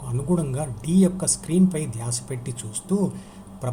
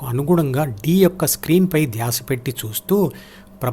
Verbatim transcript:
అనుగుణంగా డి యొక్క స్క్రీన్పై ధ్యాస పెట్టి చూస్తూ